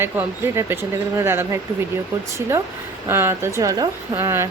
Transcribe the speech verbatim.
Complete. আর পেছন থেকে তোমাদের দাদাভাই একটু ভিডিও করছিল। তো চলো